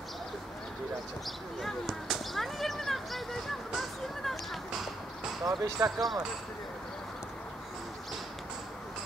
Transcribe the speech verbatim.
Hani yirmi dakikaydı hocam? Bu nasıl yirmi dakika? Daha beş dakikam var.